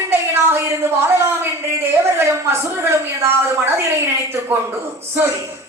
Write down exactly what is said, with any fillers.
இருந்து வாழலாம் என்று தேவர்களும் அசுரர்களும் ஏதாவது மனதிலே நினைத்துக் கொண்டு சரி